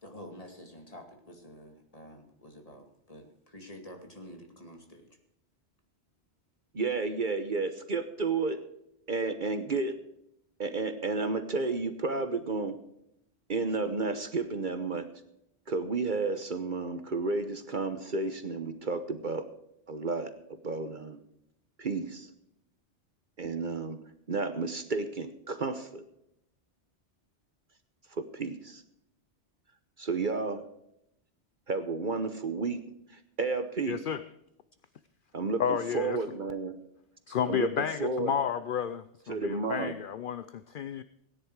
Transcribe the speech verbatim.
the whole message and topic was uh, uh, was about. But appreciate the opportunity to come on stage. Yeah, yeah, yeah. Skip through it and, and get, and, and I'm gonna tell you, you probably gonna end up not skipping that much, because we had some um, courageous conversation and we talked about a lot about um, peace and um, not mistaking comfort for peace. So y'all have a wonderful week. L P. Yes, sir. I'm looking oh, yeah, forward, man. It's gonna I'm be a banger tomorrow, brother. It's gonna be tomorrow. a banger. I want to continue.